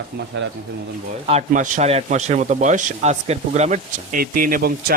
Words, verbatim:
আট মাস সাড়ে আট মাসের মতন বয়স আট মাস সাড়ে আট মাসের মতো বয়স। আজকের প্রোগ্রামের এই তিন এবং চার